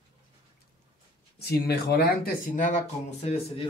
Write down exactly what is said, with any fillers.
sin mejorantes, sin nada, como ustedes se dieron